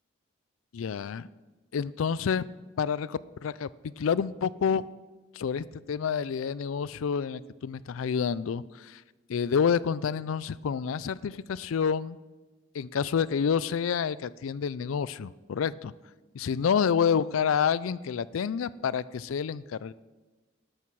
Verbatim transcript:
Ya. Entonces, para reco- recapitular un poco sobre este tema de la idea de negocio en la que tú me estás ayudando, eh, debo de contar entonces con una certificación en caso de que yo sea el que atiende el negocio, ¿correcto? Y si no, debo de buscar a alguien que la tenga para que sea el encargado.